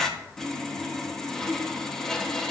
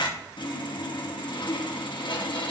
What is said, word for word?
(no speech)